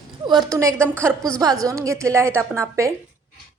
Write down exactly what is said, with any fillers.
वरतून एकदम खरपूस भाजून घेतलेले आहेत आपण आप्पे.